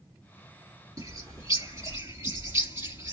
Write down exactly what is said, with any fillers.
(no speech)